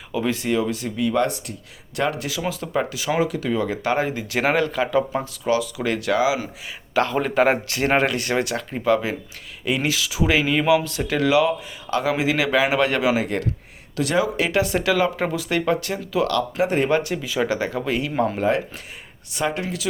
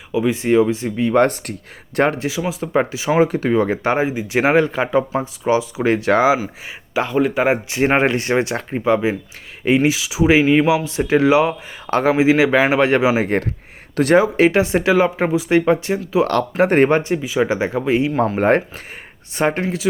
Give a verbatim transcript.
OBC, OBC B বা ST, যার যে সমস্ত প্রার্থী সংরক্ষিত বিভাগে, তারা যদি general cut off marks cross করে যান তাহলে তারা জেনারেল হিসেবে চাকরি পাবেন। এই নিষ্ঠুর, এই নির্মম সেটেল ল আগামী দিনে ব্যান্ড বাজাবে অনেকের। তো যাই হোক, এটা সেটেল ল আপনারা বুঝতেই পাচ্ছেন। তো আপনাদের এবার যে বিষয়টা দেখাবো, এই মামলায় সার্টেন কিছু